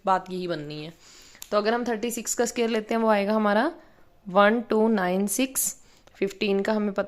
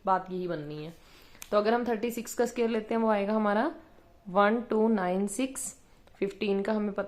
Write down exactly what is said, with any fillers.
बात यही बननी है। तो अगर हम थर्टी सिक्स का स्क्वायर लेते हैं वो आएगा हमारा one two nine six, fifteen का हमें पता